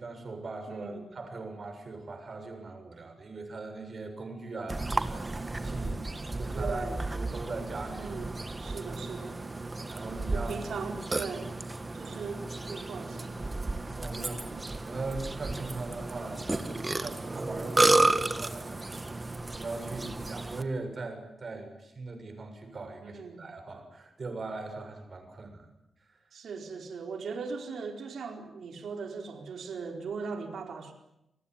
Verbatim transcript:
当时我爸说他陪我妈去的话，他就蛮无聊的，因为他的那些工具啊，他的都在家里。是的，是的。然后这样。平常对，就是不习惯。呃，看平常的话，他玩游戏，要去两个月在在新的地方去搞一个新的爱好，对我爸来说还是蛮困难。是是是，我觉得就是就像你说的这种，就是如果让你爸爸